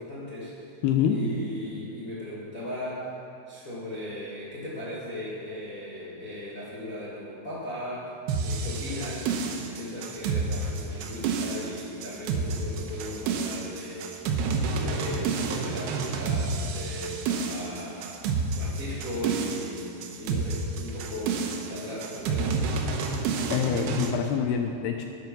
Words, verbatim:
Ujú. y, y me preguntaba sobre qué te parece eh, eh, la figura del nuevo Papa, eh, qué opinas, si piensas que va a ser una justa y también un poco te puedo preguntar de, de cómo le das eh, a Francisco y, y no sé, un poco charlar sobre eso. Eh, me parece muy bien, de hecho.